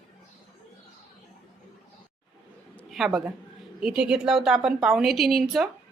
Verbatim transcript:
हा बघा, इथे घेतला होता आपण पावणे तीन इंच